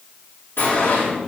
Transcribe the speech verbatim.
(no speech)